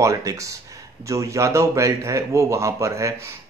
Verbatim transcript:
Politics, जो Yadav belt है वो वहां पर है।